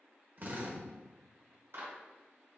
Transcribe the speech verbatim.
(no speech)